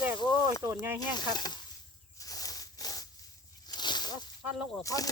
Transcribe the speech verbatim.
แรกโอ้ยต้นใหญ่แห้งครับพันลงออกพัน